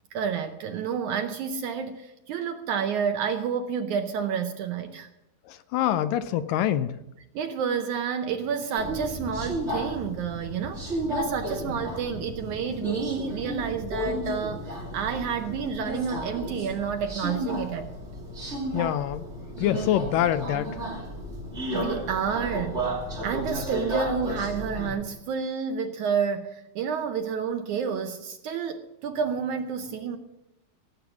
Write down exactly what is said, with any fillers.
Correct. No, and she said, "You look tired. I hope you get some rest tonight." Ah, that's so kind. It was, and it was such a small thing, uh, you know, it was such a small thing. It made me realize that uh, I had been running on empty and not acknowledging it at Yeah, we are so bad at that. We are. And the stranger who had her hands full with her, you know, with her own chaos, still took a moment to see